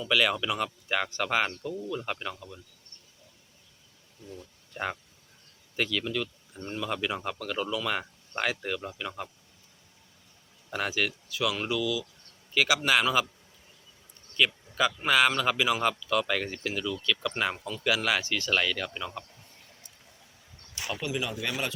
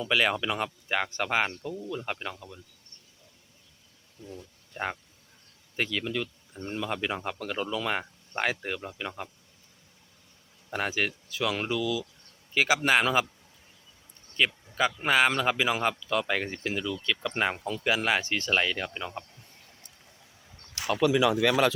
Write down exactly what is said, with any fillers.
ลงไปแล้วครับพี่น้องครับจากสะพานปู้ครับพี่น้องครับบนโอ้จากตะกี้มันอยู่มันมาครับพี่น้องครับมันกระโดดลงมาหลายเติบแล้วพี่น้องครับขณะจะช่วงฤดูเก็บกับน้ำนะครับเก็บกักน้ำนะครับพี่น้องครับต่อไปก็จะเป็นฤดูเก็บกับน้ำของเขื่อนราศีสไลด์ครับพี่น้องครับขอบคุณพี่น้องที่แวะมา